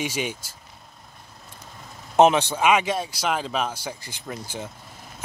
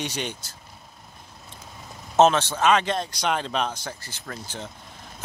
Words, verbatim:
is it. Honestly, I get excited about a Sexy Sprinter.